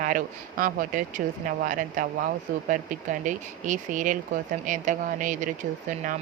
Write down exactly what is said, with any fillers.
ఆ ఫొటోస్ చూసిన వారంతా వావ్ సూపర్ పిక్ అండి, ఈ సీరియల్ కోసం ఎంతగానో ఎదురు చూస్తున్నాం.